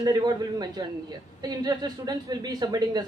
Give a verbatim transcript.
The reward will be mentioned here. The interested students will be submitting the